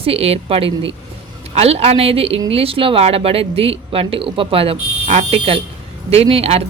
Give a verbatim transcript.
ఏర్పడింది. అల్ అనేది ఇంగ్లీష్లో వాడబడే ది వంటి ఉపపదం, ఆర్టికల్. దీని అర్థం